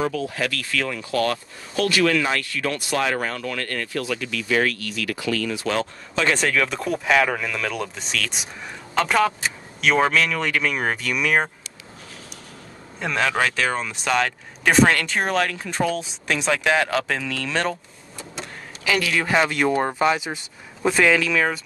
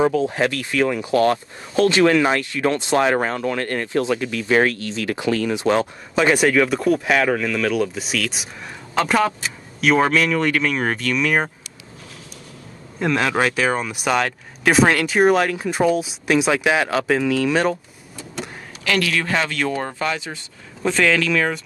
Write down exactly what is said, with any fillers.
durable, heavy feeling cloth. Holds you in nice, you don't slide around on it, and it feels like it'd be very easy to clean as well. Like I said, you have the cool pattern in the middle of the seats. Up top, your manually dimming rearview mirror, and that right there on the side. Different interior lighting controls, things like that, up in the middle. And you do have your visors with vanity mirrors,